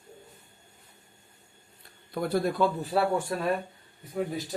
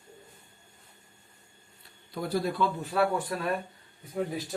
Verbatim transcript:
तो बच्चों देखो अब दूसरा क्वेश्चन है, इसमें डिस्टेंस